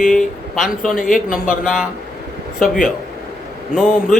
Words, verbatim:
પાંચસો ને એક નંબરના સભ્યનું મૃત્યુ